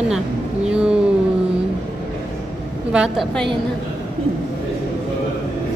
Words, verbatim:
Na, yung bata pa yun na.